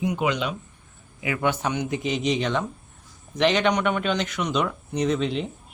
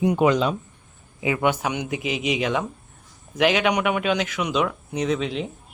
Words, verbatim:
Parking করলাম, এরপর সামনের দিকে এগিয়ে গেলাম। জায়গাটা মোটামুটি অনেক সুন্দর, নিরিবিলি।